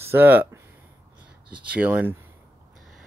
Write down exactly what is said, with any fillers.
What's up? Just chilling.